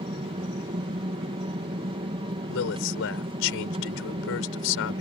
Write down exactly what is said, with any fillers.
Lilith's laugh changed into a burst of sobbing.